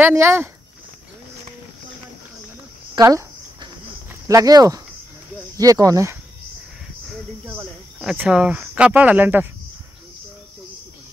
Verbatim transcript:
नहीं आए कल लगे हो? ये कौन है? अच्छा कब पड़ा लेंटर?